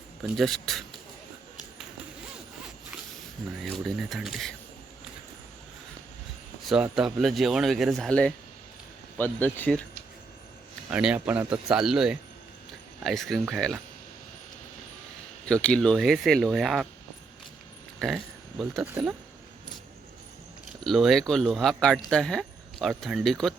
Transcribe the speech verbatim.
पण जस्ट नाही एवढी नाही थंडी. सो आता आपलं जेवण वगैरे झालं आहे पद्धतशीर आणि आपण आता चाललो आहे आईस्क्रीम खायला. क्योंकि लोहे से लोहा काय बोलतात त्याला, लोहे को लोहा काटता है और ठंडी को